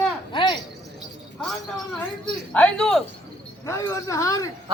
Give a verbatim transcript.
ஐந்து ஐந்து ஆறு